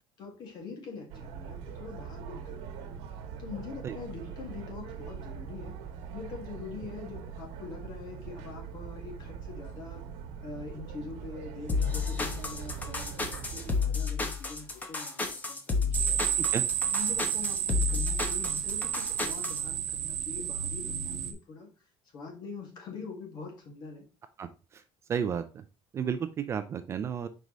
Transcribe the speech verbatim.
तो आपके शरीर के लिए अच्छा नहीं है, आपको थोड़ा बाहर भी निकलना पड़ेगा। तो मुझे लगता सही है डिजिटल डिटॉक्स बहुत ज़रूरी है। ये तब ज़रूरी है जब आपको लग रहा है कि अब आप एक हद से ज़्यादा अ, इन चीज़ों पे दे रहे हैं। जैसे देखा जाए अगर घंटे से ज़्यादा अगर आप चीज़ें में होते हैं आपका फ़ोन पे घुसे रहते हैं, ठीक है। तो मुझे लगता है आपको निकलना चाहिए, निकल के कुछ और बाहर करना चाहिए। बाहरी दुनिया में भी थोड़ा स्वाद नहीं उसका भी, वो भी बहुत सुंदर है। हाँ, सही बात है। नहीं, बिल्कुल ठीक है आपका कहना और